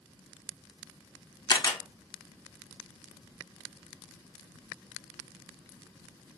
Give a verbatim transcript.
(no speech)